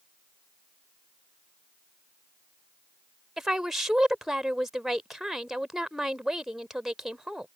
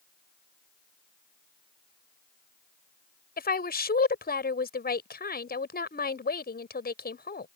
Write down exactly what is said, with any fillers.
If I were sure the platter was the right kind, I would not mind waiting until they came home.